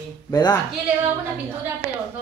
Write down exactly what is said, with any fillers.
¿Verdad? Aquí le va una pintura, pero